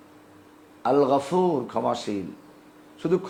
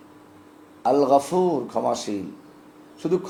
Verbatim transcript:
আল গফুর, ক্ষমাশীল। শুধু